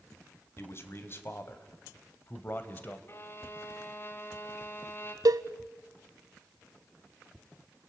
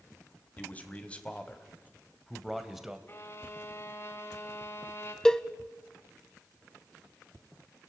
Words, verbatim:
It was Rita's father, who brought his daughter.